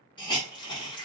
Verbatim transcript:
(no speech)